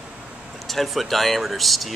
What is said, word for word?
ten foot diameter steel